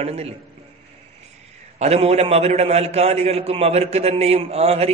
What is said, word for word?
കാണുന്നില്ലേ? അതുമൂലം അവരുടെ നാൽക്കാലികൾക്കും അവർക്ക് തന്നെയും ആഹരി